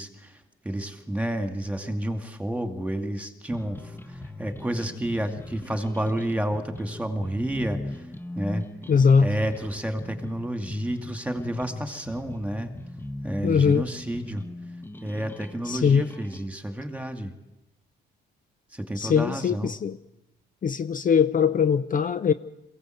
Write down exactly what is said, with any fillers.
eles, né, eles acendiam fogo, eles tinham é, coisas que, que faziam barulho e a outra pessoa morria, né? Exato. É, trouxeram tecnologia e trouxeram devastação, né? É, uhum. Genocídio. É, a tecnologia sim. fez isso, é verdade. Você tem toda sim, a razão. Sim, e, se, e se você para para notar, é,